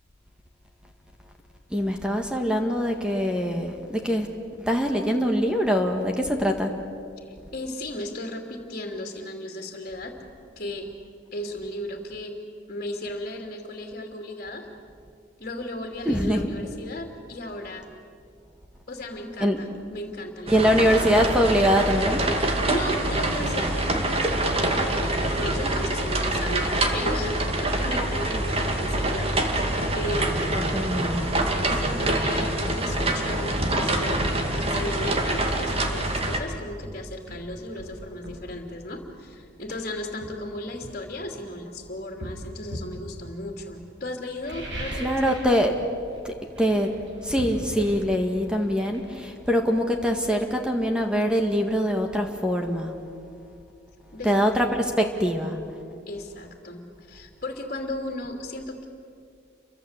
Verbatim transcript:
Y me estabas hablando de que, de que estás leyendo un libro. ¿De qué se trata? Eh, sí, me estoy repitiendo Cien años de soledad, que es un libro que me hicieron leer en el colegio algo obligada. Luego lo volví a leer en la universidad y ahora, o sea, me encanta, En- me encantan ¿Y los en la libros. universidad fue obligada también? No, en la universidad no, ese fue como mi primer libro, entonces en el examen para ellos me piden que tenga ese libro. Em, y siempre me escucho muchas, muchas veces me encanta eso, ¿sabes? Como que te acercan los libros de formas diferentes, ¿no? Entonces ya no es tanto como la historia, sino las formas, entonces eso me gustó mucho. ¿Tú has leído algunos Claro, libros? te, te, te- sí, sí, leí también, pero como que te acerca también a ver el libro de otra forma, te da otra ¿Verdad? perspectiva. Exacto. Porque cuando uno, siento